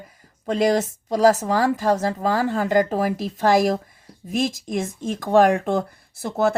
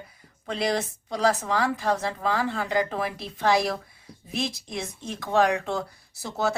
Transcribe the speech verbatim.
plus plus one thousand one hundred twenty-five which is equal to so